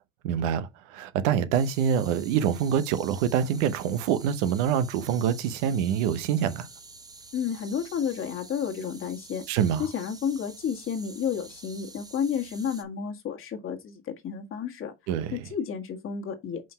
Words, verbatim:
明白了。呃，但也担心，呃，一种风格久了会担心变重复，那怎么能让主风格既鲜明又有新鲜感呢？嗯，很多创作者呀都有这种担心。那是吗？想让风格既鲜明又有新意，那关键是慢慢摸索适合自己的平衡方式。那对。既坚持风格，也